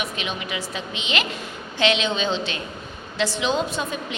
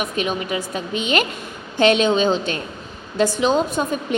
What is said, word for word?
Of kilometres तक भी ये फैले हुए होते हैं। The slopes of A